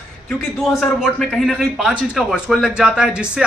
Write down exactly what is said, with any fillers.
क्योंकि दो हज़ार वॉट में कहीं ना कहीं पाँच इंच का वॉइस कॉइल लग जाता है, जिससे